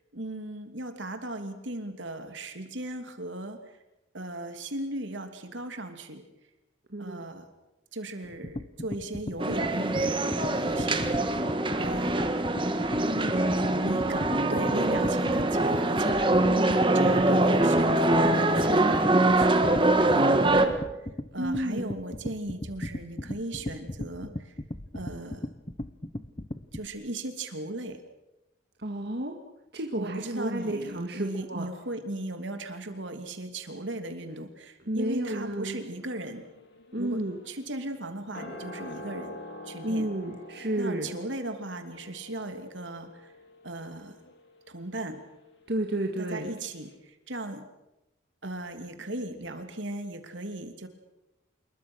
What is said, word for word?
嗯，要达到一定的时间和，呃，心率要提高上去。嗯。呃，就是做一些有氧运动，一些，呃，力感对，力量性的结合起来，这样对你的身体带来的效果会会更大。呃，还有我建议就是你可以选择，呃，就是一些球类。哦，这个我还我不知道从来没尝试你你你过。会你有没有尝试过一些球类的运动？因为没有它不是呢。一个人，如果嗯。去健身房的话，你就是一个人去练。嗯，那是。球类的话，你是需要有一个，呃，同伴，对对大家一对。起，这样，呃，也可以聊天，也可以就